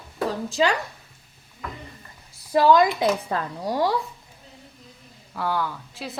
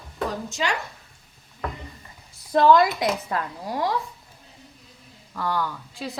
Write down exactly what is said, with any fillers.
కొంచెం సాల్ట్ వేస్తాను. చూసా